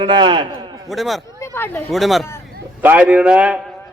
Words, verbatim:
उडी मार उडी मार काय निर्णय